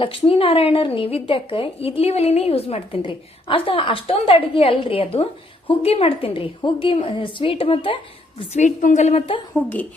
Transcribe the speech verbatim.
ಲಕ್ಷ್ಮೀನಾರಾಯಣರ ನೈವೇದ್ಯಕ್ಕೆ ಇಡ್ಲಿ ಒಲಿನೇ ಯೂಸ್ ಮಾಡ್ತೀನಿ ರೀ. ಅಷ್ಟ ಅಷ್ಟೊಂದು ಅಡುಗೆ ಅಲ್ರಿ, ಅದು ಹುಗ್ಗಿ ಮಾಡ್ತೀನಿ ರೀ. ಹುಗ್ಗಿ ಸ್ವೀಟ್ ಮತ್ತು ಸ್ವೀಟ್ ಪೊಂಗಲ್ ಮತ್ತು ಹುಗ್ಗಿ